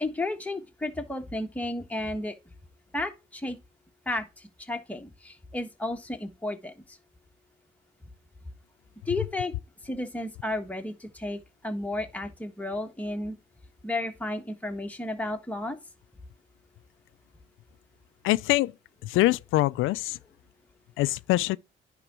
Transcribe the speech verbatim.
Encouraging critical thinking and fact check fact checking is also important. Do you think citizens are ready to take a more active role in verifying information about laws? I think there's progress, especially